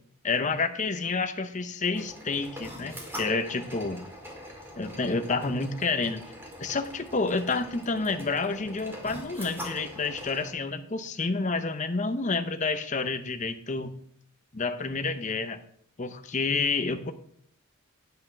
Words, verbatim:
Era um HQzinho, eu acho que eu fiz seis takes, né? Que era tipo. Eu, te, eu tava muito querendo. Só que, tipo, eu tava tentando lembrar, hoje em dia eu quase não lembro direito da história, assim, eu lembro por cima mais ou menos, mas eu não lembro da história direito da Primeira Guerra. Porque eu.